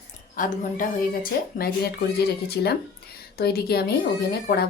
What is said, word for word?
আধ ঘন্টা হয়ে গেছে ম্যারিনেট করে যে রেখেছিলাম। তো এইদিকে আমি ওভেনে কড়া